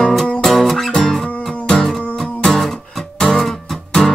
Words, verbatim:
(no speech)